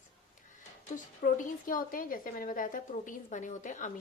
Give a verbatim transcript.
तो प्रोटीन्स क्या होते हैं, जैसे मैंने बताया था प्रोटीन्स बने होते हैं अमीनो